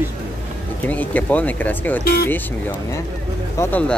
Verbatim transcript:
ikki ming ikki polniy kraska o'ttiz besh millionga sotildi.